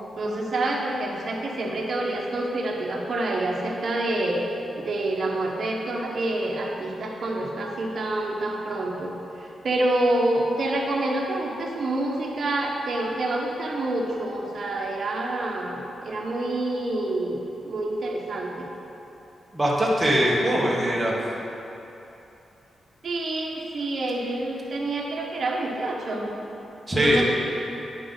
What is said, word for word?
No se sabe porque tú sabes que siempre hay teorías conspirativas por ahí acerca de, de la muerte de estos eh, artistas cuando está así tan, tan pronto. Pero te recomiendo que busques su música, te, te va a gustar mucho, o sea, era, era muy, muy interesante. Bastante joven era. Sí, sí, él tenía, creo que era veintiocho. Sí.